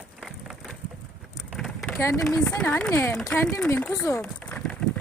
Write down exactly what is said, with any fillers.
Kendin binsene annem. Kendin bin kuzum.